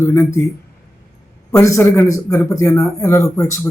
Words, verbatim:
ವಿನಂತಿ. ಪರಿಸರ ಗಣ ಗಣಪತಿಯನ್ನು ಎಲ್ಲರೂ ಉಪಯೋಗಿಸಬೇಕು.